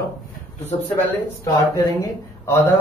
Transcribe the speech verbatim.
तो सबसे पहले स्टार्ट करेंगे आधा